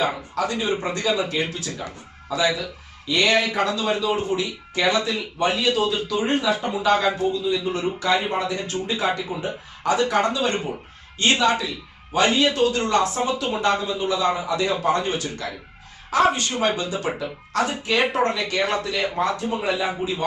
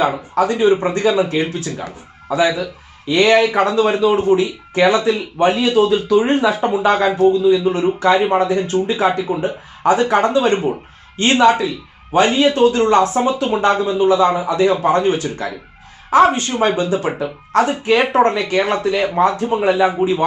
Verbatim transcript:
അതിന്റെ ഒരു പ്രതികരണം കേൾപ്പിച്ചും കാണും. അതായത് എ ഐ കടന്നു വരുന്നതോടുകൂടി കേരളത്തിൽ വലിയ തോതിൽ തൊഴിൽ നഷ്ടമുണ്ടാകാൻ പോകുന്നു എന്നുള്ളൊരു കാര്യമാണ് അദ്ദേഹം ചൂണ്ടിക്കാട്ടിക്കൊണ്ട് അത് കടന്നു വരുമ്പോൾ ഈ നാട്ടിൽ വലിയ തോതിലുള്ള അസമത്വം ഉണ്ടാകുമെന്നുള്ളതാണ് അദ്ദേഹം പറഞ്ഞു വെച്ചൊരു കാര്യം. ആ വിഷയവുമായി ബന്ധപ്പെട്ട് അത് കേട്ടുടനെ കേരളത്തിലെ മാധ്യമങ്ങളെല്ലാം കൂടി